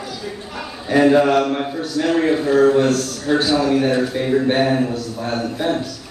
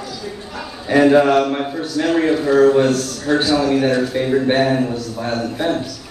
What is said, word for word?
And uh, my first memory of her was her telling me that her favorite band was the Violent Femmes.